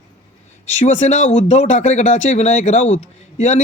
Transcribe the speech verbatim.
शिवसेना उद्धव ठाकरे गटाचे विनायक राऊत यांनी